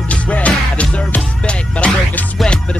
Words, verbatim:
Just rap. I deserve respect, but I'm working sweat for the